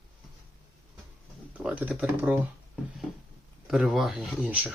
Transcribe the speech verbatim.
Давайте тепер про переваги інших.